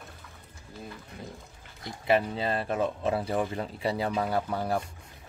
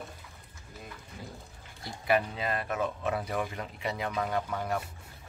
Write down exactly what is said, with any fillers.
Ini ikannya, kalau orang Jawa bilang ikannya mangap-mangap.